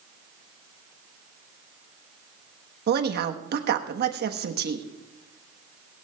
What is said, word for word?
Well, anyhow, buck up and let's have some tea.